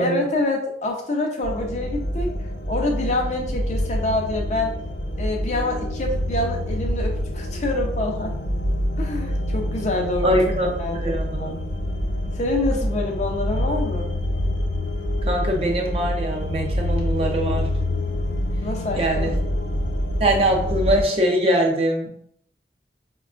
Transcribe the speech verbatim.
Evet, evet. After'a çorbacıya gittik. Orada Dilan beni çekiyor Seda diye. Ben e, bir yandan iki yapıp bir yandan elimle öpücük atıyorum falan. Çok güzeldi o. Ay kanka ya. Senin nasıl böyle bir anların var mı? Kanka benim var ya, mekan anıları var. Nasıl? Yani sen aklıma şey geldi.